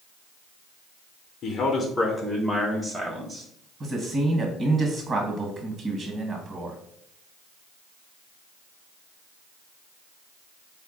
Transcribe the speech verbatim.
He held his breath in admiring silence. It was a scene of indescribable confusion and uproar.